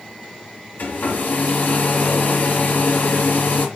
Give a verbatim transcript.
(no speech)